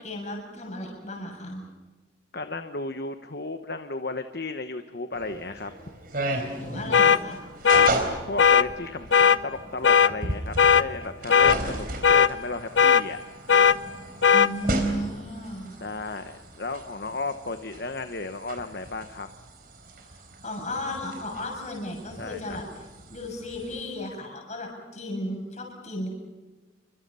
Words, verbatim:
เกมแล้วทำอะไรอีกบ้างอะคะก็นั่งดู YouTube นั่งดูวาไรตี้ใน YouTube อะไรอย่างเงี้ยครับใช่อะไรพวกวาไรตี้คำถามตลกตลกอะไรอย่างเงี้ยครับได้แบบทำให้สนุกได้ทำให้เราแฮปปี้อ่ะใช่แล้วของน้องอ้อปกติแล้วงานเดี่ยวน้องอ้อทำอะไรบ้างครับของอ้อของอ้อส่วนใหญ่ก็คือจะแบบดูซีรีส์อะค่ะแล้วก็แบบกินชอบกิน